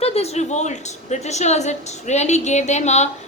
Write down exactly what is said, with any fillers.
to this revolt. Britishers, it really gave them a